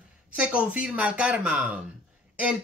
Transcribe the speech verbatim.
Se confirma el karma. El